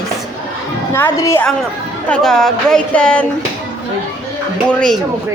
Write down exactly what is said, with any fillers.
Nadri ang taga Grayton Buring.